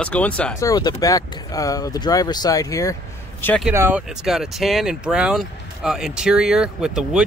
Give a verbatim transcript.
Let's go inside. Start with the back uh, of the driver's side here. Check it out. It's got a tan and brown uh, interior with the wood